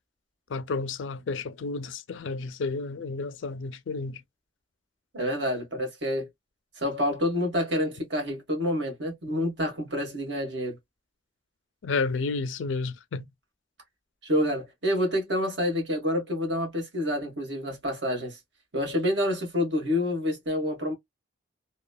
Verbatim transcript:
Para pra almoçar, fecha tudo, a cidade. Isso aí é, é engraçado, é diferente. É verdade, parece que é São Paulo, todo mundo tá querendo ficar rico todo momento, né? Todo mundo tá com pressa de ganhar dinheiro. É meio isso mesmo. Jogado. Eu vou ter que dar uma saída aqui agora, porque eu vou dar uma pesquisada, inclusive, nas passagens. Eu achei bem da hora esse falou do Rio, vou ver se tem alguma promoção